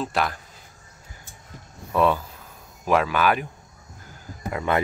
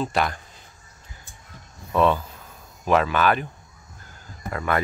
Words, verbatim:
Tá. Ó, o armário. Armário